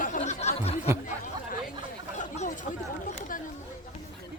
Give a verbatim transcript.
이거 저희도 못 먹고 다녔는데